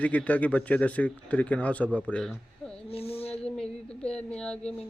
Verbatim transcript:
ਕੀਤਾ ਕਿ ਬੱਚੇ ਦੇ ਇਸੇ ਤਰੀਕੇ ਨਾਲ ਸਭ ਵਾਪਰਿਆ। ਮੈਨੂੰ ਅੱਜ ਮੇਰੀ ਤੇ ਭੈਣ ਨੇ ਆ ਕੇ